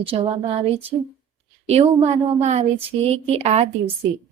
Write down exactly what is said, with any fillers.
ઉજવવામાં આવે છે। એવું માનવામાં આવે છે કે આ દિવસે